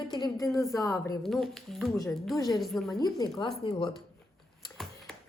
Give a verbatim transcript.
Динозаврів. Ну, дуже, дуже різноманітний, класний лот.